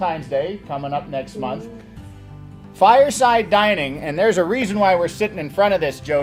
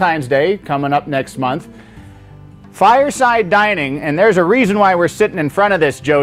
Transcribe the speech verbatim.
Valentine's Day coming up next month. Fireside dining, and there's a reason why we're sitting in front of this, Joe.